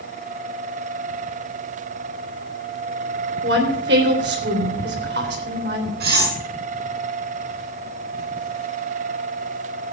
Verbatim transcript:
One fatal swoop has cost me my life.